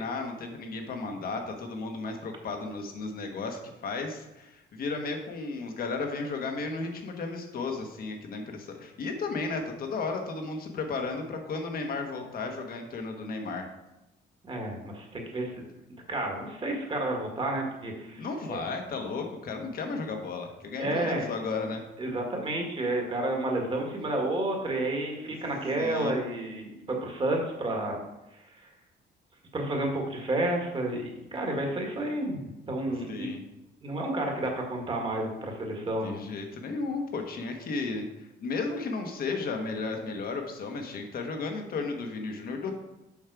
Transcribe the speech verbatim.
não tem ninguém para mandar, tá todo mundo mais preocupado nos, nos negócios que faz, vira meio com... Os galera vêm jogar meio no ritmo de amistoso, assim, aqui da impressão. E também, né, tá toda hora todo mundo se preparando para quando o Neymar voltar, jogar em torno do Neymar. É, mas tem que ver se... Cara, não sei se o cara vai voltar, né, porque... Não vai, tá louco, o cara não quer mais jogar bola, quer ganhar é, só agora, né? Exatamente, é, o cara é uma lesão em cima da outra, e aí fica naquela, Sim. e foi pro Santos pra... para fazer um pouco de festa, e, cara, vai ser isso aí. Então, Sim. não é um cara que dá para contar mais para a seleção. De jeito nenhum, pô, tinha que, mesmo que não seja a melhor, a melhor opção, mas tinha que estar jogando em torno do Vini Júnior, do